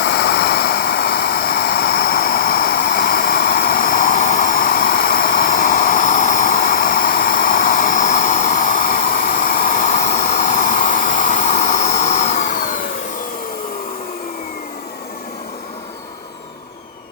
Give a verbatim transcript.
(no speech)